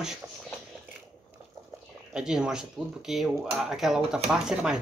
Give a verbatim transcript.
É desmancha tudo, porque o, a, aquela outra parte era mais